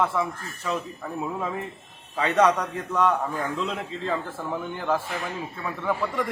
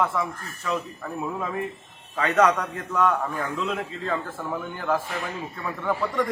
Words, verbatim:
असं आमची इच्छा होती आणि म्हणून आम्ही कायदा हातात घेतला, आम्ही आंदोलनं केली, आमच्या सन्माननीय राजसाहेबांनी मुख्यमंत्र्यांना पत्र